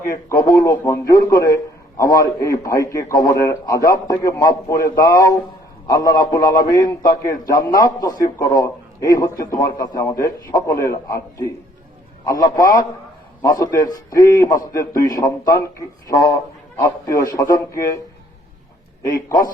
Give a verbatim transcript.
কবুল ও মঞ্জুর করে আমার এই ভাইকে কবরের আযাব থেকে মাফ করে দাও। আল্লাহ রাব্বুল আলামিন তাকে জান্নাত নসিব করো। এই হচ্ছে তোমার কাছে আমাদের সকলের আরজি। আল্লাহ পাক মাসুদের স্ত্রী, মাসুদের দুই সন্তান সহ আত্মীয় স্বজনকে এই কষ্ট